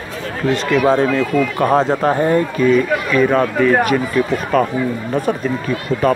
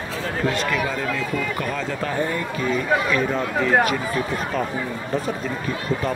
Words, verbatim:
इसके बारे में खूब कहा जाता है कि इरादे जिनके पुख्ता हूँ, नज़र जिनकी खुदा